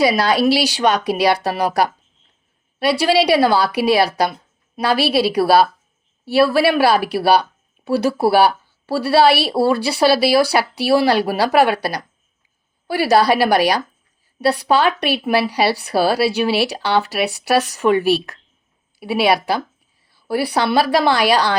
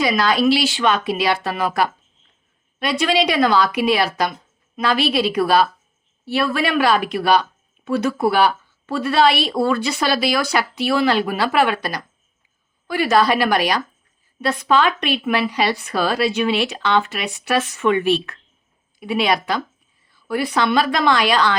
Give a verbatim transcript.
എന്ന ഇംഗ്ലീഷ് വാക്കിന്റെ അർത്ഥം നോക്കാം. റെജുവനേറ്റ് എന്ന വാക്കിന്റെ അർത്ഥം നവീകരിക്കുക, യൗവനം പ്രാപിക്കുക, പുതുക്കുക, പുതുതായി ഊർജ്ജസ്വലതയോ ശക്തിയോ നൽകുന്ന പ്രവർത്തനം. ഒരു ഉദാഹരണം പറയാം. The spa treatment helps her റെജുവനേറ്റ് after A stressful week. ഇതിന്റെ അർത്ഥം ഒരു സമ്മർദ്ദമായ